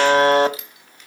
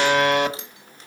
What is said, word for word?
(no speech)